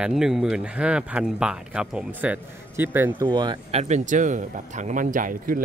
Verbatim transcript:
หนึ่งหมื่นห้าพัน บาทครับผมเสร็จที่เป็นตัว Adventure แบบถังน้ำมันใหญ่ขึ้น